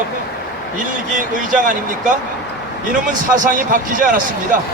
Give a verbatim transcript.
일기 의장 아닙니까? 이놈은 사상이 바뀌지 않았습니다.